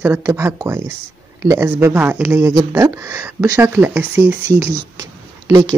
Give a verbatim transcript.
ترتبها كويس لأسباب عائلية جدا بشكل أساسي ليك، لكن